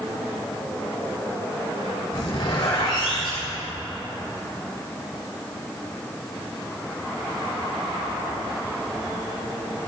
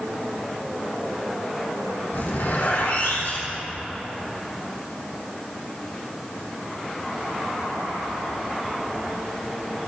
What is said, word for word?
(no speech)